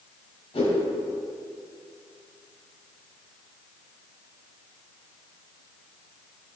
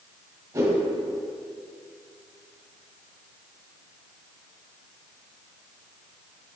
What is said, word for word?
(no speech)